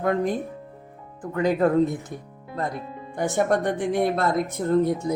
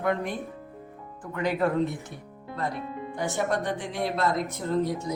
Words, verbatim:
पण मी तुकडे करून घेते बारीक. अशा पद्धतीने हे बारीक चिरून घेतले.